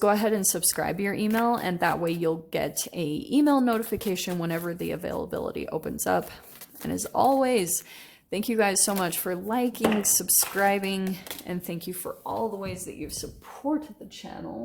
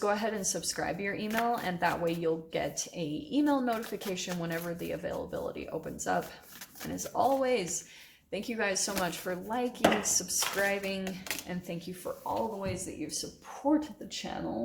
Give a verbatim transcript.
go ahead and subscribe your email, and that way you'll get a email notification whenever the availability opens up. And as always, thank you guys so much for liking, subscribing, and thank you for all the ways that you've supported the channel.